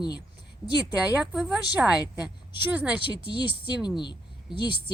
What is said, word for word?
Ні. Діти, а як ви вважаєте, що значить їстівні? Їстівні